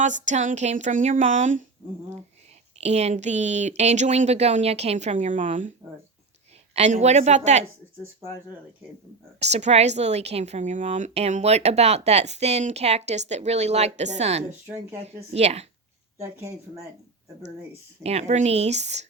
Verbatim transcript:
tongue came from your mom, mm-hmm. and the angel wing begonia came from your mom. Right. And, and what about surprise, that? The surprise lily came from her. Surprise lily came from your mom. And what about that thin cactus that really that, liked the that, sun? The string cactus? Yeah. That came from Aunt Bernice. Aunt Bernice.